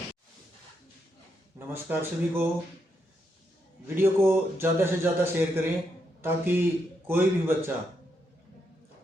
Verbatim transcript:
नमस्कार सभी को। वीडियो को ज़्यादा से ज़्यादा शेयर करें ताकि कोई भी बच्चा